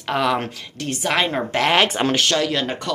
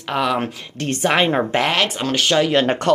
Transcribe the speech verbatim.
um, designer bags. I'm going to show you a Nicole